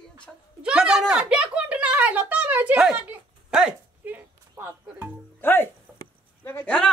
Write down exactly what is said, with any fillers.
जो ना बेकुंठ ना है लता में छे ए ए बात करे ए यार